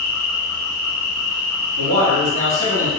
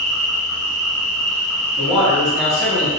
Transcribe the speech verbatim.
The water was now several inches